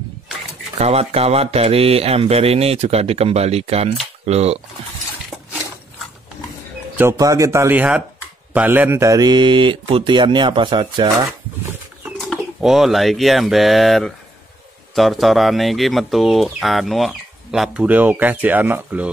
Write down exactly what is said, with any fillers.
Kawat-kawat dari ember ini juga dikembalikan. Loh. Coba kita lihat balen dari putiannya apa saja. Oh, lah iki ember cor-corane iki metu anu labure akeh jek ana lho.